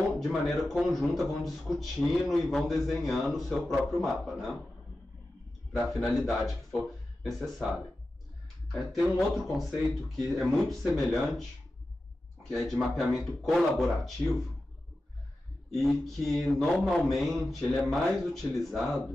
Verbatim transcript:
de maneira conjunta vão discutindo e vão desenhando o seu próprio mapa, né? Para a finalidade que for necessária. É, tem um outro conceito que é muito semelhante, que é de mapeamento colaborativo, e que normalmente ele é mais utilizado